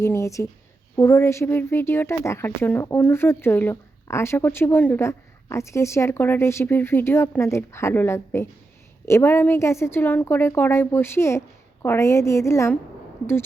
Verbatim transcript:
নিয়েছি। পুরো রেসিপির ভিডিওটা দেখার জন্য অনুরোধ রইল। আশা করছি বন্ধুরা আজকে শেয়ার করা রেসিপির ভিডিও আপনাদের ভালো লাগবে। এবার আমি গ্যাসের চুলা অন করে কড়াই বসিয়ে কড়াইয়ে দিয়ে দিলাম দু